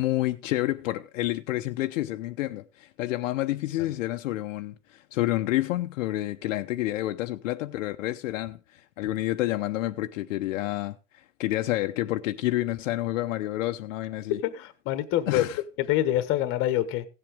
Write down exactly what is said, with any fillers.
muy chévere por el, por el simple hecho de ser Nintendo. Las llamadas más difíciles Claro. eran sobre un, sobre un refund, sobre que la gente quería de vuelta su plata, pero el resto eran algún idiota llamándome porque quería, quería saber que por qué Kirby no está en un juego de Mario Bros. Una vaina así. Manito, pero ¿qué te que llegaste a ganar ahí o qué?